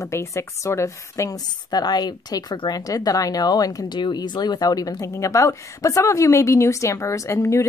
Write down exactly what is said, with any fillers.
the basics sort of things that I take for granted that I know and can do easily without even thinking about. But some of you may be new stampers and new to